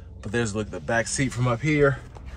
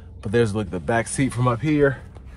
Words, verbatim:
But there's like the back seat from up here.